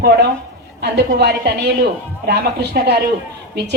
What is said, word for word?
పోవడం అందుకు వారి తనయులు రామకృష్ణ గారు